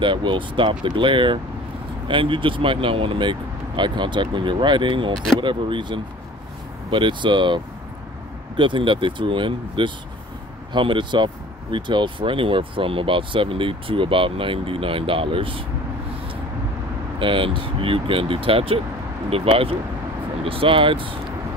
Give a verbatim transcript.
that will stop the glare, and you just might not want to make eye contact when you're riding or for whatever reason. But it's a good thing that they threw in. This helmet itself retails for anywhere from about seventy to about ninety-nine dollars, and you can detach it, the visor, from the sides,